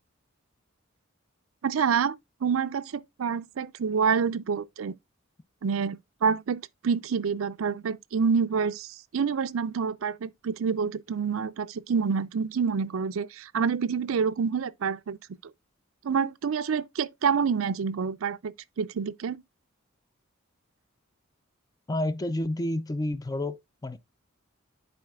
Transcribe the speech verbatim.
আচ্ছা, তোমার কাছে পারফেক্ট ওয়ার্ল্ড বলতে মানে পারফেক্ট পৃথিবী বা পারফেক্ট ইউনিভার্স, ইউনিভার্স না ধরো, পারফেক্ট পৃথিবী বলতে তোমার কাছে কি মনে হয়? তুমি কি মনে করো যে আমাদের পৃথিবীটা এরকম হলে পারফেক্ট হতো? তোমার তুমি আসলে কে- কেমন ইমাজিন করো পারফেক্ট পৃথিবীকে? আহ এটা যদি তুমি ধরো, মানে